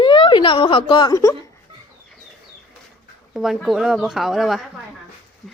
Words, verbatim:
พี่น้องบ่เขากล้องวันกุแล้วบ่เขาแล้ววะ